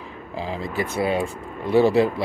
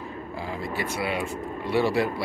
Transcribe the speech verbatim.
Um, it gets a, a little bit like